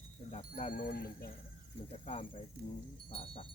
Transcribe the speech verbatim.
จะดักด้านโน้นมันจะมันจะข้ามไปที่ป่าสัก